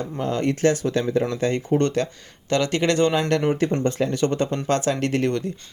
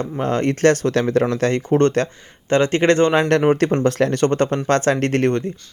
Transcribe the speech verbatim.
इथल्याच होत्या मित्रांनो, त्याही खूड होत्या. तर तिकडे जाऊन अंड्यांवरती पण बसल्या आणि सोबत आपण पाच अंडी दिली होती.